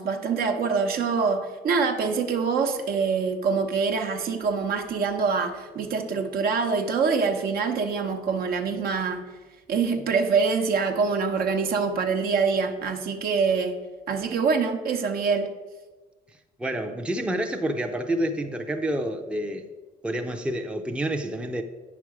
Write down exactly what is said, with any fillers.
bastante de acuerdo. Yo, nada, pensé que vos eh, como que eras así como más tirando a, viste, estructurado y todo, y al final teníamos como la misma eh, preferencia a cómo nos organizamos para el día a día. Así que, así que bueno, eso, Miguel. Bueno, muchísimas gracias porque a partir de este intercambio de, podríamos decir, opiniones y también de